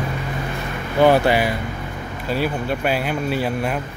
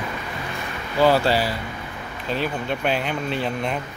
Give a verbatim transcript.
ก็แต่ทีนี้ผมจะแปลงให้มันเนียนนะครับ